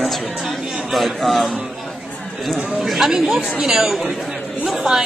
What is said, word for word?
answer it. But um, yeah. I mean, we'll you know we'll find.